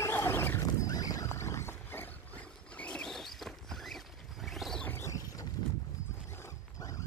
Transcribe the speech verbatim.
(no speech)